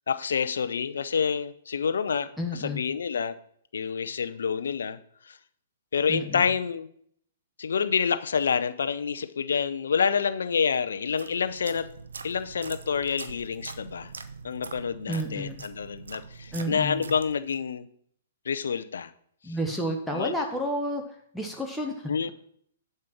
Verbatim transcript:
accessory kasi siguro nga Mm. sasabihin nila, i-whistle-blow nila, pero in Mm. time, siguro di nila kasalanan parang iniisip ko diyan wala na lang nangyayari ilang ilang senat ilang senatorial hearings na ba ang napanood natin Mm. na ano Mm. bang naging resulta? Resulta, Hmm. wala puro diskusyon. Hmm.